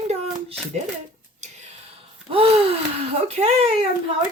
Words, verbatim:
Ding dong, she did it. Oh, okay, I'm Howard.